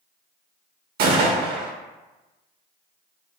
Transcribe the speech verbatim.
(no speech)